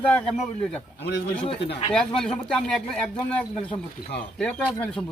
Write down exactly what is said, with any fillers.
কেমন টাকা আমার সম্পত্তি না সম্পত্তি আমি একজন একজনের সম্পত্তি সম্পত্তি